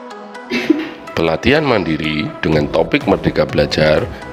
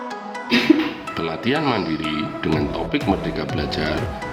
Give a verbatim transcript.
Pelatihan mandiri dengan topik Merdeka Belajar